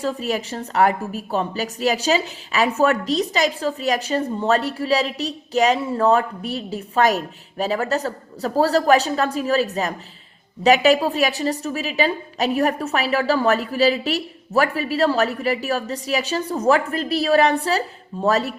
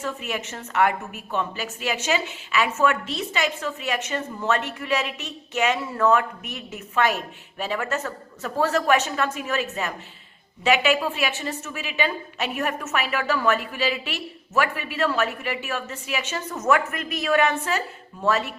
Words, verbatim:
of reactions are to be complex reaction, and for these types of reactions molecularity cannot be defined. Whenever the suppose the question comes in your exam, that type of reaction is to be written and you have to find out the molecularity. What will be the molecularity of this reaction? So what will be your answer? Molecular